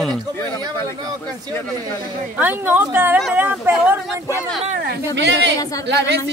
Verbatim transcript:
¿Cómo se llama la nueva canción de...? Ay, no, cada vez me dejan peor, no entiendo nada. Mira, la vez